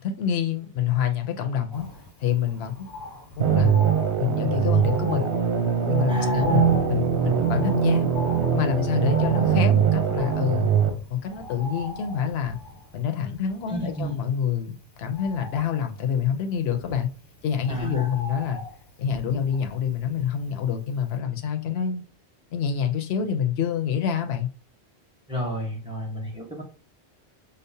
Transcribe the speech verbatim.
thích nghi, mình hòa nhập với cộng đồng á, thì mình vẫn muốn là mình nhận diện cái quan điểm của mình, nhưng mà làm sao mình mình mình vẫn đánh giá, mà làm sao để cho nó khéo một cách là, ừ, một cách nó tự nhiên chứ hông phải là mình nói thẳng thắn quá để cho Ừm. mọi người cảm thấy là đau lòng tại vì mình hông thích nghi được á bạn. Chẳng hạn như ví dụ À. mình nói là chẳng hạn rủ nhau đi nhậu đi, mình nói mình hông nhậu được nhưng mà phải làm sao cho nó nó nhẹ nhàng chút xíu thì mình chưa nghĩ ra á bạn. Rồi, rồi, mình hiểu cái vấn